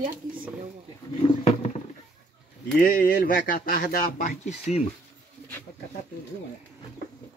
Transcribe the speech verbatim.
E aqui em cima. E ele vai catar da parte de cima. Vai catar tudo, viu, mulher?